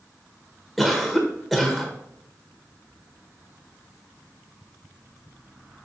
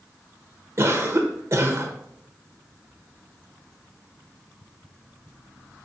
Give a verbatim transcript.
(no speech)